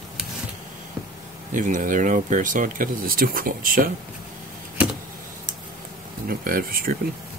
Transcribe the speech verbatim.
Even though they're now a pair of side cutters, they're still quite sharp. Not bad for stripping.